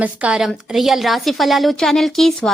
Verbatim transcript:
నమస్కారం. రియల్ రాశి ఫలాలు ఛానల్ కి స్వాగతం.